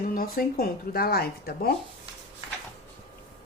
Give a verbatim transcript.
no nosso encontro da live, tá bom?